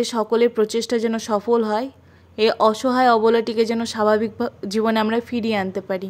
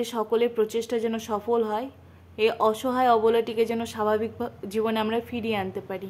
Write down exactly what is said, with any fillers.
সকলের প্রচেষ্টা যেন সফল হয়, এই অসহায় অবলাটিকে যেন স্বাভাবিক জীবনে আমরা ফিরিয়ে আনতে পারি।